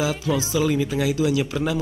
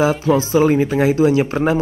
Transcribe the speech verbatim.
Saat monster lini tengah itu hanya pernah